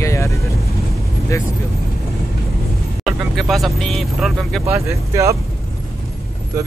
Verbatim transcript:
क्या यार इधर देख सकते हो पेट्रोल पंप के पास, अपनी पेट्रोल पंप के पास देख सकते हो आप। तो